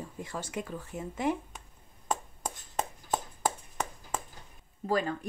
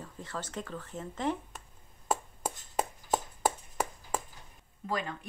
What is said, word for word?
Fijaos qué crujiente. Bueno,